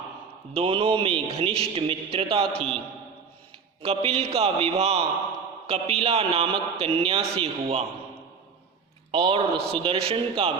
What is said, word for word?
दोनों में घनिष्ठ मित्रता थी। कपिल का विवाह कपिला नामक कन्या से हुआ और सुदर्शन का